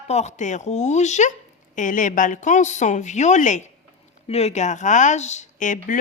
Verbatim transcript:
porte est rouge et les balcons sont violets. Le garage est bleu.